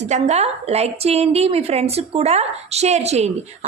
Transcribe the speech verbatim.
ఖచ్చితంగా లైక్ చేయండి, మీ ఫ్రెండ్స్కి కూడా షేర్ చేయండి.